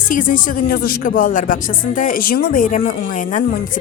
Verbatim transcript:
сегизинчи кыйын Жозушка балалар бакчасында Жеңүү байрамы уңайынан муниципалдык